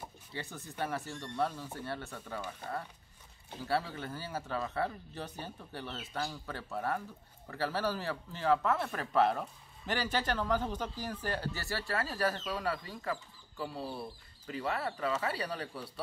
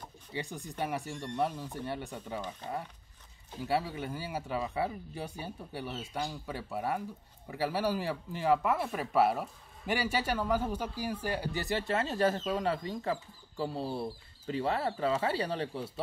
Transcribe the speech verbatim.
Estos sí están haciendo mal, no enseñarles a trabajar. En cambio que les enseñan a trabajar, yo siento que los están preparando. Porque al menos mi, mi papá me preparó. Miren, Chacha nomás me gustó quince, dieciocho años, ya se fue a una finca como privada a trabajar y ya no le costó.